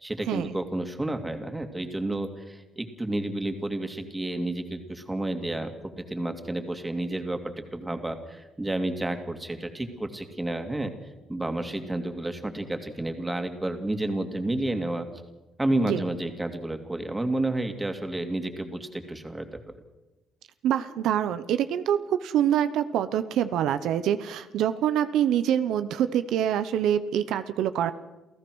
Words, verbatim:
সেটা কিন্তু হ্যাঁ। কখনো শোনা হয় না। হ্যাঁ? তো এইজন্য একটু নিরিবিলি পরিবেশে গিয়ে নিজেকে একটু সময় দেয়া, প্রকৃতির মাঝখানে বসে নিজের ব্যাপারটা একটু ভাবা যে, আমি যা করছি এটা ঠিক করছি কিনা, হ্যাঁ? বা আমার সিদ্ধান্তগুলা সঠিক আছে কিনা এগুলো আরেকবার নিজের মধ্যে মিলিয়ে নেওয়া। আমি জি। মাঝে, মাঝে এই কাজগুলা করি। আমার মনে হয় এটা আসলে নিজেকে বুঝতে একটু সহায়তা করে। বাহ! দারুণ। এটা কিন্তু খুব সুন্দর একটা পদক্ষেপ বলা যায় যে, যখন আপনি নিজের মধ্য থেকে আসলে এই কাজগুলো করা